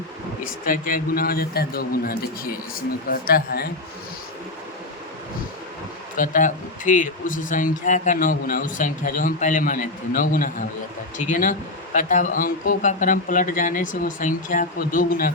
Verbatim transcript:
इसका क्या गुना हो जाता है, दो गुना। देखिए इसमें कहता है कहता फिर उस संख्या का नौ गुना, उस संख्या जो हम पहले माने थे नौ गुना हो जाता है, ठीक है ना। कहता अंकों का क्रम पलट जाने से वो संख्या को दो गुना